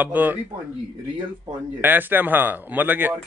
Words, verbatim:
अब real sponge है इस टाइम। हाँ मतलब कि